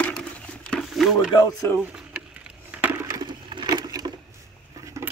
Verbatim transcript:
we will go to